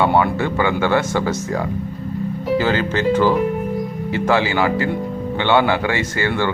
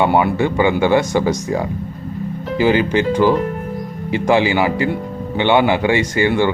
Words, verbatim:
ஆம் ஆண்டு பிறந்தவர் செபஸ்தியார். இவரின் பெற்றோர் இத்தாலி நாட்டின் மிலான் நகரை சேர்ந்தவர்கள்.